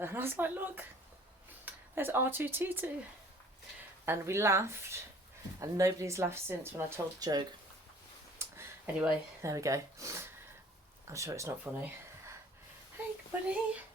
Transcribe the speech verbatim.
And I was like, look, there's R two D two. And we laughed, and nobody's laughed since when I told the joke. Anyway, there we go. I'm sure it's not funny. Hey, buddy.